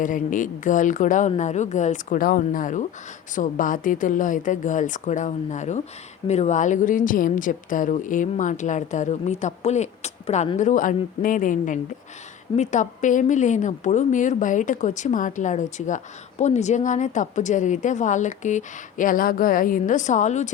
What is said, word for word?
రండి. గర్ల్ కూడా ఉన్నారు, గర్ల్స్ కూడా ఉన్నారు. సో బాధితుల్లో అయితే గర్ల్స్ కూడా ఉన్నారు. మీరు వాళ్ళ గురించి ఏం చెప్తారు, ఏం మాట్లాడతారు? మీ తప్పులే ఇప్పుడు అందరూ అనేది ఏంటంటే, మీ తప్పేమీ లేనప్పుడు మీరు బయటకు వచ్చి మాట్లాడవచ్చుగా. పో నిజంగానే తప్పు జరిగితే వాళ్ళకి ఎలాగ అయిందో సాల్వ్